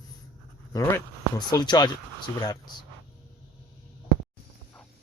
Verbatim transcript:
All right, I'm gonna fully charge it, see what happens.